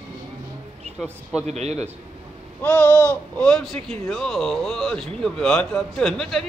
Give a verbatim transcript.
شفتوا الصباط ديال العيالات. اوه اوه مسكين اوه جميله هذا تهمه